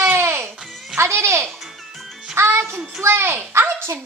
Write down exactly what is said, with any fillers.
Hey, I did it. I can play. I can